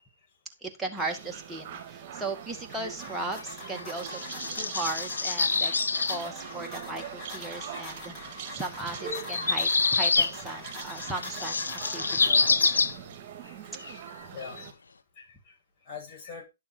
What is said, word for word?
It can harsh the skin. So physical scrubs can be also too harsh and uh, cause for the micro tears, and some acids can height, heighten sun, uh, some sun activity also. Yeah, as you said,